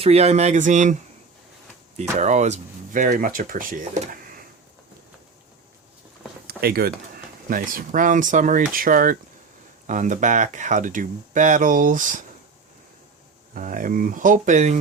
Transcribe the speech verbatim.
three eye magazine. These are always very much appreciated. A good, nice round summary chart on the back, how to do battles. I'm hoping